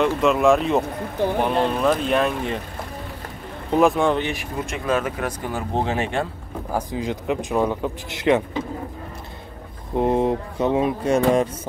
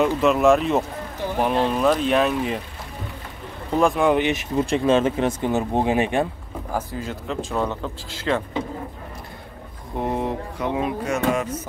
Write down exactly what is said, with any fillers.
Udarlari yo'q. Balonlar yangi. Xullas mana bu eshik burchaklarida kraskalar bo'lgan ekan. Asvyujet qilib, chiroyli qilib chiqishgan. Xo'p, kolonkalar